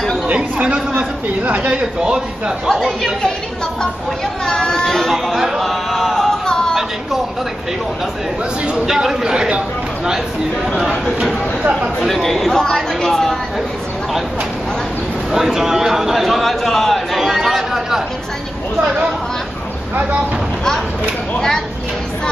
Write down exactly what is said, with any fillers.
影相都想話出邊啦，係一要阻住咋？我哋要紀念立法會啊嘛。紀念係嘛？係影過唔得定企過唔得先？影嗰啲叫咩㗎？哪一次啊嘛？我哋紀念立法會嘛。好啦。我哋再再再再嚟，嚟嚟嚟嚟，影相影。好，再嚟啦，好嘛？開工。好，一二三。